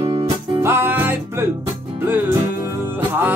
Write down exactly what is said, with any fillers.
my blue, blue heart.